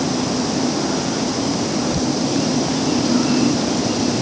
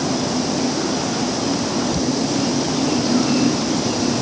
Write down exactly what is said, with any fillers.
(no speech)